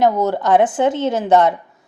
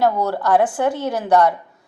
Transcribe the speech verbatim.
ஓர் அரசர் இருந்தார்.